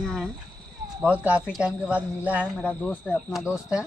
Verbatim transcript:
यहाँ है, बहुत काफ़ी टाइम के बाद मिला है, मेरा दोस्त है, अपना दोस्त है।